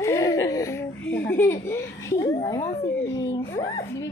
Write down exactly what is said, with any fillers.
Bye mga siblings.